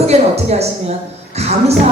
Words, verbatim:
크게는 어떻게 하시면 감사